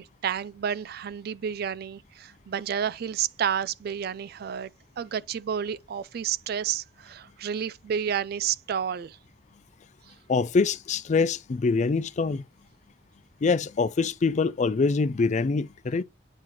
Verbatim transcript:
Tank Bund Handi Biryani, Banjara Hills Stars Biryani Hut, a Gachibowli Office Stress Relief Biryani Stall. Office stress biryani stall. Yes, office people always need biryani, right?